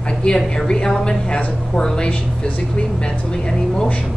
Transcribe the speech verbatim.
Again, every element has a correlation physically, mentally, and emotionally.